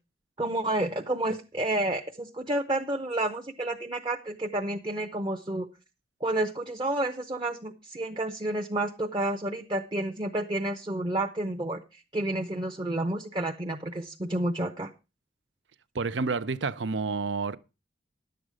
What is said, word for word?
como, eh, como es, eh, se escucha tanto la música latina acá que, que también tiene como su, cuando escuchas, oh, esas son las cien canciones más tocadas ahorita, tiene, siempre tiene su Latin board, que viene siendo su, la música latina, porque se escucha mucho acá. Por ejemplo, artistas como